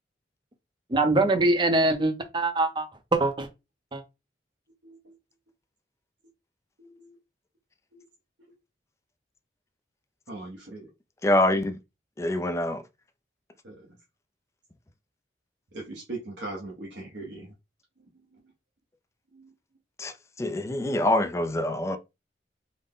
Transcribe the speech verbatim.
And I'm going to be in and out. Oh, you faded. Yeah, you, yeah, you went out. Uh, if you're speaking Cosmic, we can't hear you. He, he always goes out.